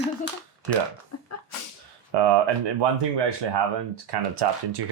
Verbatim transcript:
Yeah. Uh, and one thing we actually haven't kind of tapped into here